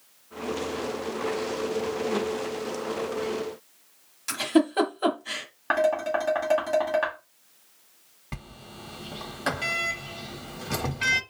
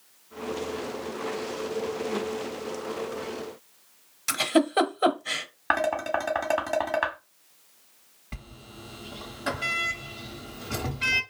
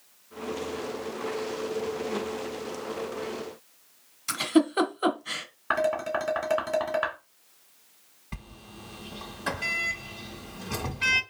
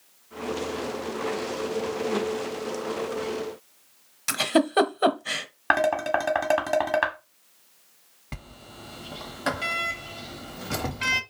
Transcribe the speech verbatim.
(no speech)